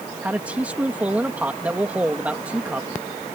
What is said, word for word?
Add a teaspoonful in a pot that will hold about two cups